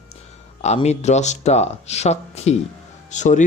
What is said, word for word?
আমি দ্রষ্টা, সাক্ষী, শরীর